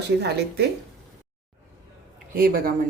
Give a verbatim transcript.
असे झालेत ते. हे बघा म्हणजे